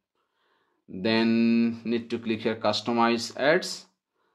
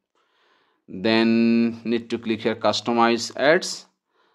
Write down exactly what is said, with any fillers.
Then need to click here customize ads.